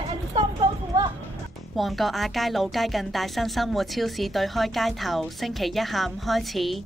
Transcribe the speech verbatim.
旺角亞皆老街近大新生活超市對開街頭，星期一下午開始，